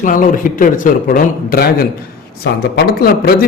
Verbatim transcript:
ஒரு ஹிட் அடிச்ச ஒரு படம் டிராகன். ஸோ அந்த படத்தில் பிரதீப்